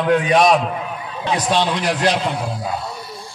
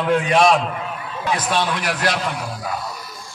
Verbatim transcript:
याद पाकिस्तान हुन ज़ियारतां करंदा।